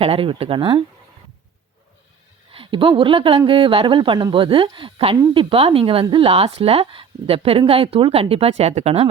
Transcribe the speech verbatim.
கிளறி விட்டுக்கணும். இப்போ உருளைக்கிழங்கு வறுவல் பண்ணும்போது கண்டிப்பாக நீங்கள் வந்து லாஸ்ட்டில் இந்த பெருங்காயத்தூள் கண்டிப்பாக சேர்த்துக்கணும்.